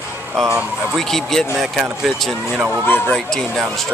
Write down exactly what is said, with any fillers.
Um, if we keep getting that kind of pitching, you know, we'll be a great team down the stretch.